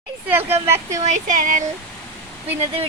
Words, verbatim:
Welcome back to my channel. പിന്നത്തെ